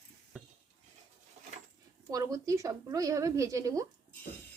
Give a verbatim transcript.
পরবর্তী সবগুলো এভাবে ভেজে নেব।